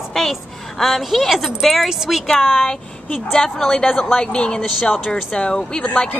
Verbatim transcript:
face. Um, he is a very sweet guy. He definitely doesn't like being in the shelter, so we would like him